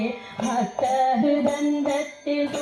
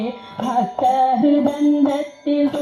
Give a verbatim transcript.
ഭക്തഹൃദന്തത്തിൽ